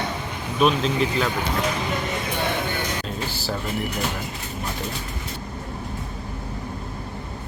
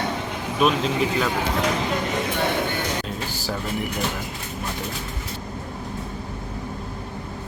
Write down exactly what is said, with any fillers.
दोन रिंगीटला भेटतात. सेवन इलेवन मध्ये